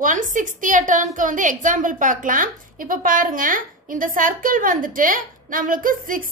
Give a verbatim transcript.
one sixty டேர்ம்க்கு வந்து example பார்க்கலாம். இப்போ பாருங்க இந்த சர்க்கிள் வந்துட்டு நமக்கு six